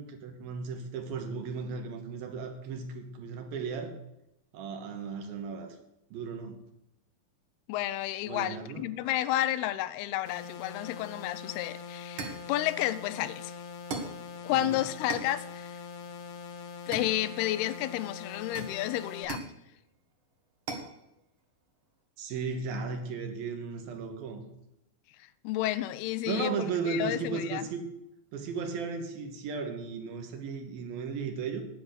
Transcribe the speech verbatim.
que tal que man se te esfuerza un poquito, man, que man comienza a, que comienzan a pelear, a, a no dejarse dar un abrazo. Duro, ¿no? Bueno, igual, por ejemplo, me dejo dar el, el abrazo, igual no sé cuándo me va a suceder. Ponle que después sales. Cuando salgas, te pedirías que te mostraran el video de seguridad. Sí, claro, hay que ver que uno está loco. Bueno, y si no, no, pues, pues, video pues, de pues, seguridad. Pues, pues, pues igual si abren, si, si abren y no está el viejito, y no ven el viejito de ellos.